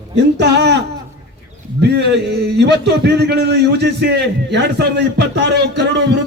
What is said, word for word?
ಇಂತಹ ಇವತ್ತು ಬೀದಿಗಳಲ್ಲಿ ಯುಜಿಸಿ ಎರಡ್ ಸಾವಿರದ ಇಪ್ಪತ್ತಾರು ಕರಡು